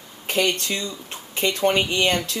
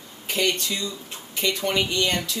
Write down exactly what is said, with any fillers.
K two K twenty E M two